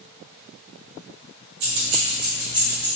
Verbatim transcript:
(no speech)